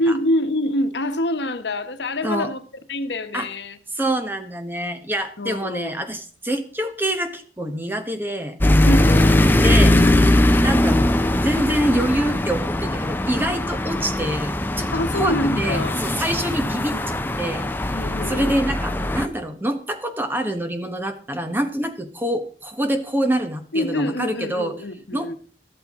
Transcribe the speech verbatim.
うんうた。んうんうん。あ、そうなんだ。私、あれまだ乗っそう。てないんだよあ、ね。そうなんだね。いや、でもね、そ私、絶叫系が結構苦手で、う。うんうん。で、なんか、全然余裕って思ってたけど、意外と落ちて、ちょっとあ、そう怖くて、なんだ。そう、最初にビビっちゃって、それでなんか、なんだろう、乗ったことある乗り物だったら、なんとなくこう、ここでこうなるなっていうのがわかうんうんうんるけど、うんうんうんうのん。